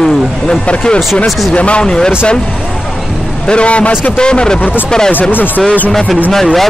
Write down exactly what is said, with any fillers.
en el parque de diversiones que se llama Universal, pero más que todo me reporto es para desearles a ustedes una feliz Navidad,